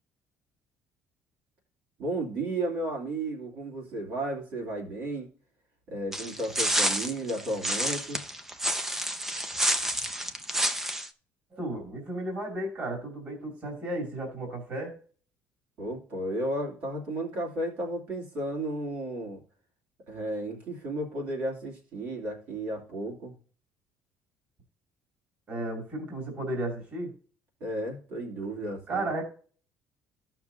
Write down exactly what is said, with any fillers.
Bom dia, meu amigo. Como você vai? Você vai bem? É, como está a sua família atualmente? Tu, minha família vai bem, cara. Tudo bem, tudo certo. E aí, você já tomou café? Opa, eu tava tomando café e tava pensando, é, em que filme eu poderia assistir daqui a pouco. É um filme que você poderia assistir? É, tô em dúvida, assim. Cara, é,